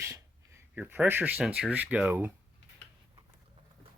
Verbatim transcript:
your pressure sensors go